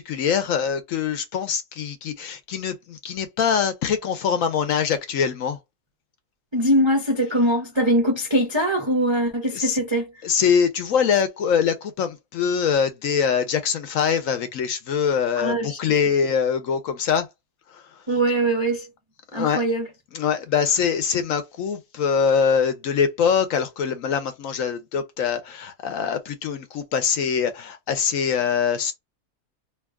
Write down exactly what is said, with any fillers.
particulière euh, que je pense qui, qui, qui ne, qui n'est pas très conforme à mon âge actuellement. Dis-moi, c'était comment? T'avais une coupe skater ou euh, qu'est-ce que c'était? C'est, tu vois la, cou- euh, la coupe un peu euh, des euh, Jackson five avec les cheveux euh, Ah, je- bouclés euh, gros comme ça? ouais, ouais, ouais, c'est Ouais. incroyable. Ouais, bah c'est c'est ma coupe euh, de l'époque, alors que là maintenant j'adopte à- à plutôt une coupe assez assez euh,